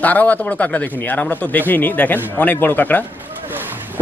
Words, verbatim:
তারাও এত বড় কাঁকড়া দেখিনি, আর আমরা তো দেখেইনি। দেখেন অনেক বড় কাঁকড়া।